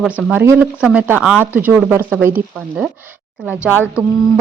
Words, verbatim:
ವರ್ಷ ಮರಿಯಲು ಸಮೇತ ಆತು ಜೋಡು ಬರ್ಸ ಬೈದಿಪ್ಪಂದು ಜಾಲ್ ತುಂಬ